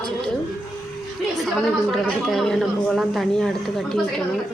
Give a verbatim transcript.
வச்சுட்டு சாமி கும்பிட்றதுக்கு தேவையான பூவெல்லாம் தனியாக எடுத்து கட்டி வைக்கணும்.